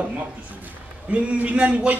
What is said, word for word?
Mi mi nani wai